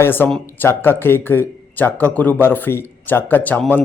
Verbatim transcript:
പായസം, ചക്ക കേക്ക്, ചക്കക്കുരു ബർഫി, ചക്ക ചമ്മന്തി